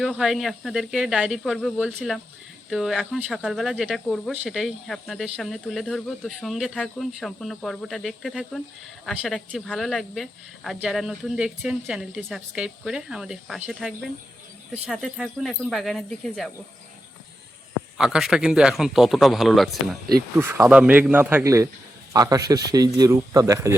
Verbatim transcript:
হয়নি, আপনাদেরকে ডায়েরি পড়বে বলছিলাম। তো এখন সকালবেলা যেটা করব সেটাই আপনাদের সামনে তুলে ধরবো। তো সঙ্গে থাকুন, সম্পূর্ণ পর্বটা দেখতে থাকুন, আশা রাখছি ভালো লাগবে। আর যারা নতুন দেখছেন চ্যানেলটি সাবস্ক্রাইব করে আমাদের পাশে থাকবেন। তো সাথে থাকুন, এখন বাগানের দিকে যাব। আকাশটা কিন্তু এখন ততটা ভালো লাগছে না, একটু সাদা মেঘ না থাকলে আকাশের সেই যে রূপটা দেখা যায়।